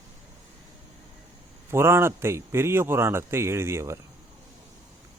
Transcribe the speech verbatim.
புராணத்தை பெரிய புராணத்தை எழுதியவர்.